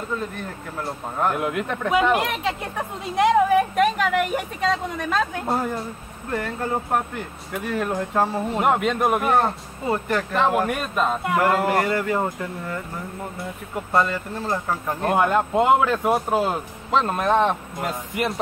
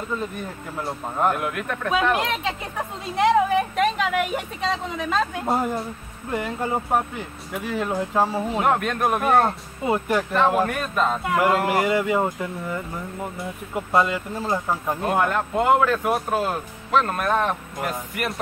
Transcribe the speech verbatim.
Yo le dije que me lo pagara. ¿Te lo diste prestado? Pues mire que aquí está su dinero, ¿ves? Tenga de ahí y se queda con los demás, ¿ves? Vaya, venga los papi. Que dije, los echamos uno. No, viéndolo bien. Ah, usted que está bonita. Pero no. Mire, viejo, usted no es, no, no es chico palo, ya tenemos las cancanitas. Ojalá, pobres otros. Bueno, me da, bueno. me siento